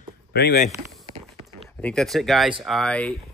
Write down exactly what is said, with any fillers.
But anyway, I think that's it, guys. I